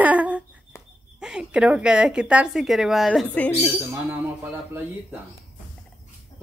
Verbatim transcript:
Creo que desquitarse quiere igual a la Cindy. Esta semana vamos para la playita.